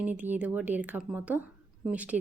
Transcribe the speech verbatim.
এনে দিয়ে দেবো দেড় কাপ মতো মিষ্টি।